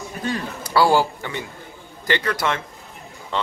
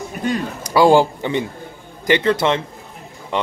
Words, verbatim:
Oh, well, I mean, take your time.